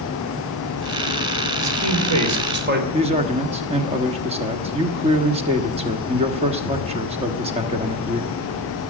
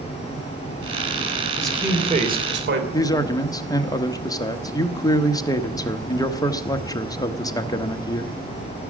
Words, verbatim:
His keen face, despite these arguments and others besides, you clearly stated, sir, in your first lectures of this academic year,